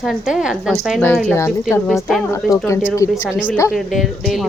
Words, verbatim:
అంటే దానిపైన ఇలా fifty rupees ten rupees twenty rupees అని వీళ్ళకి డైలీ